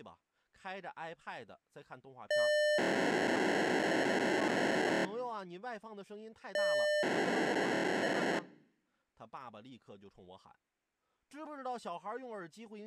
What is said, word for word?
对吧？开着 iPad 在看动画片。朋友啊，你外放的声音太大了。他爸爸立刻就冲我喊：知不知道小孩用耳机会影响